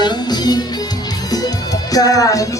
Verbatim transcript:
การ